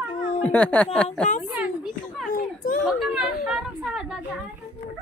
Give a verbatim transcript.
Huwag kang harap sa dadaan.